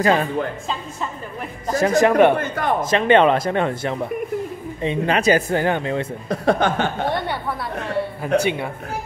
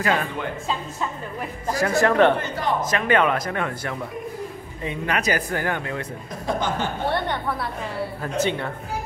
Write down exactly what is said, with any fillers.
香香的味道，香香的味道，香料啦，香料很香吧？哎、欸，你拿起来吃很像没卫生。我又没有碰到它。很近啊。